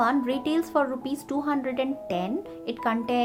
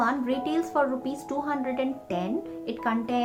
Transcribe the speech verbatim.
one retails for rupees two hundred ten. It contains